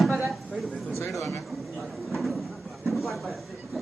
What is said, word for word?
Side வாங்க.